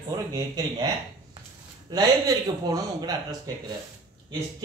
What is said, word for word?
ஃபோரை கேட்குறீங்க, லைப்ரரிக்கு போகணுன்னு உங்கள்கிட்ட அட்ரஸ் கேட்குறாரு. எஸ்டி